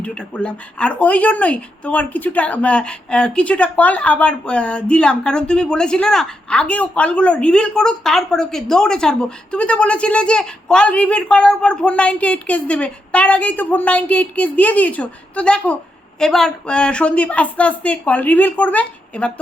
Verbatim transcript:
ভিডিওটা করলাম। আর ওই জন্যই তোমার কিছুটা কিছুটা কল আবার দিলাম, কারণ তুমি বলেছিলে না আগে ও কলগুলো রিভিল করুক তারপর ওকে দৌড়ে ছাড়বো। তুমি তো বলেছিলে যে কল রিভিল করার পর ফোর নাইনটি এইট কেস দেবে, তার আগেই তো ফোর নাইনটি এইট কেস দিয়ে দিয়েছো। তো দেখো এবার সন্দীপ আস্তে আস্তে কল রিভিল করবে। এবার